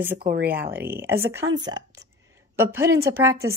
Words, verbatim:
physical reality as a concept, but put into practice